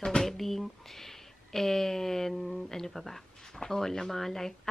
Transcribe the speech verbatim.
sa wedding. And ano pa ba? Oh, la mga life